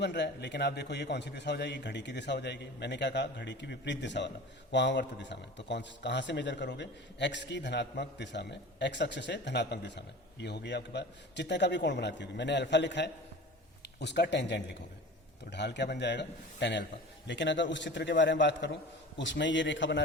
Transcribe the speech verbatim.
बन रहा है, लेकिन आप देखो ये कौन सी दिशा हो जाएगी, घड़ी की दिशा हो जाएगी। मैंने क्या कहा, घड़ी की विपरीत दिशा वाला, वामावर्त दिशा में। तो कौन कहाँ से मेजर करोगे, एक्स की धनात्मक दिशा में, एक्स अक्ष से धनात्मक दिशा में। ये हो गई आपके पास, जितने का भी कोण बनाती होगी। मैंने अल्फा लिखा है, उसका टेंजेंट लिखोगे तो ढाल क्या बन जाएगा, टेन अल्फा। लेकिन अगर उस चित्र के बारे में बात करूं, उसमें ये रेखा बना